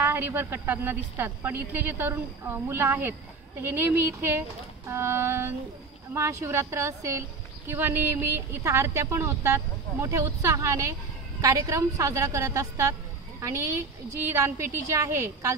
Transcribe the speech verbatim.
हरिभर कट्टांना दिसतात, पण इथले जे तरुण मुलं आहेत तर हे नेहमी इथे महाशिवरात्र असेल किंवा नेहमी इथं आरत्या पण होतात, मोठ्या उत्साहाने कार्यक्रम साजरा करत असतात। आणि जी दानपेटी जी आहे काल